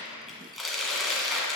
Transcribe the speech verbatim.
(no speech)